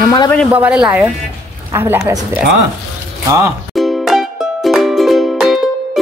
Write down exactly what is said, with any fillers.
मलाई पनि बाबाले लाग्यो आफूले आफूलाई सुधिरहेछ।